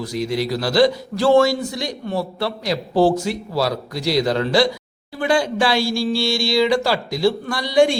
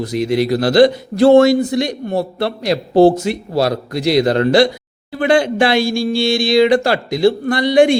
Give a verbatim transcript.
Use ചെയ്തിരിക്കുന്നത്. ജോയിൻസിൽ മൊത്തം epoxy work ചെയ്തിട്ടുണ്ട്. ഇവിടെ ഡൈനിങ് ഏരിയയുടെ തട്ടിലും നല്ല